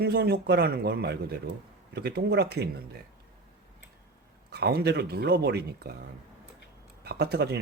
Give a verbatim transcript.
풍선 효과라는 건 말 그대로 이렇게 동그랗게 있는데 가운데로 눌러버리니까 바깥에가